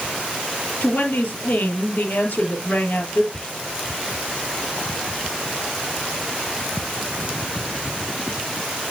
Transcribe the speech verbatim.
To Wendy's pain, the answer that rang after